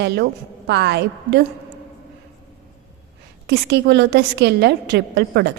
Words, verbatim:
Shallow piped किसके equal होता है, स्केलर ट्रिपल प्रोडक्ट।